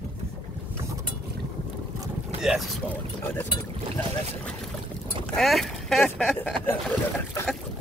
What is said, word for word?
Yeah, that's a small one. Oh, that's big. No, that's it.